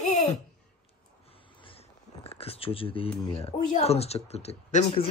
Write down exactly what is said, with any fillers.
Kız çocuğu değil mi ya? Uyan. Konuşacak duracak. Değil mi kızım?